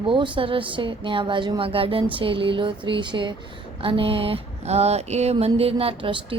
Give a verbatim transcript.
બહુ સરસ છે. ત્યાં બાજુમાં ગાર્ડન છે, લીલોતરી છે અને એ મંદિરના ટ્રસ્ટી